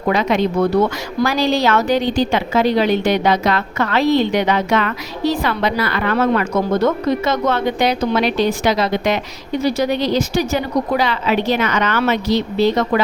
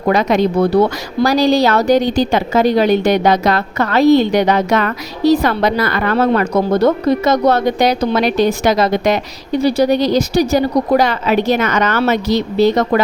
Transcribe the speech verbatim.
ಕೂಡ ಕರಿಬೋದು. ಮನೇಲಿ ಯಾವುದೇ ರೀತಿ ತರಕಾರಿಗಳಿಲ್ಲದೆ ಇದ್ದಾಗ, ಕಾಯಿ ಇಲ್ಲದೆ ಇದ್ದಾಗ ಈ ಸಾಂಬಾರನ್ನ ಆರಾಮಾಗಿ ಮಾಡ್ಕೊಬೋದು. ಕ್ವಿಕ್ಕಾಗೂ ಆಗುತ್ತೆ, ತುಂಬಾ ಟೇಸ್ಟಾಗಿ ಆಗುತ್ತೆ. ಇದ್ರ ಜೊತೆಗೆ ಎಷ್ಟು ಜನಕ್ಕೂ ಕೂಡ ಅಡುಗೆನ ಆರಾಮಾಗಿ ಬೇಗ ಕೂಡ